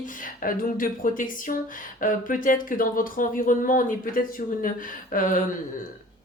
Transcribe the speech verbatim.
euh, donc de protection. Euh, peut-être que dans votre environnement, on est peut-être sur une... Euh,